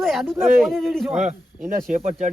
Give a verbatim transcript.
એના શેપર